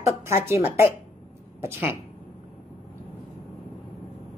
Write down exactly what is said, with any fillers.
ទឹកថាជាមតិប្រឆាំង